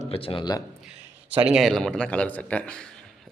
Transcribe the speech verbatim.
பிரச்சனை இல்லை. சனி ஞாயிறில் மட்டும்தான் கலர் சட்டை.